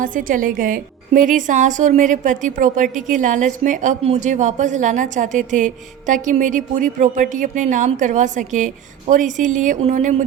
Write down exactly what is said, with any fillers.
वहाँ से चले गए। मेरी सास और मेरे पति प्रॉपर्टी की लालच में अब मुझे वापस लाना चाहते थे ताकि मेरी पूरी प्रॉपर्टी अपने नाम करवा सके और इसीलिए उन्होंने मुझे